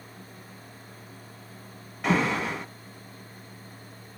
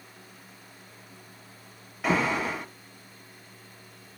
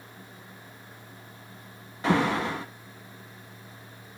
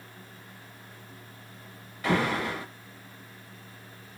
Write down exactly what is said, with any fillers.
(no speech)